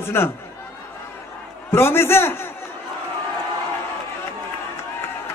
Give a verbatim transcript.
ना प्रॉमिस है।